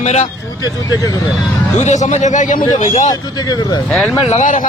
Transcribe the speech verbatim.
मेरा जूते जूते क्या कर रहा है? जूते समझ लगा क्या मुझे भैया? जूते क्या कर रहा है? हेलमेट लगा रखा